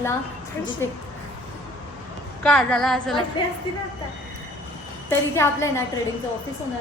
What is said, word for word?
का झाला असं तरी ते आपलं आहे ना ट्रेडिंगचं ऑफिस होणार